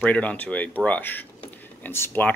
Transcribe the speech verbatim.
sprayed it onto a brush and splotched